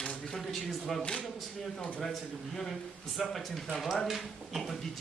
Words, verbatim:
Вот. И только через два года после этого братья Люмьеры запатентовали и победили.